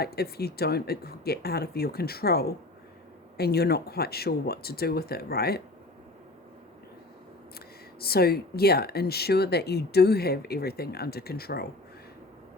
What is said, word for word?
if you don't, it could get out of your control and you're not quite sure what to do with it, right? So yeah, ensure that you do have everything under control.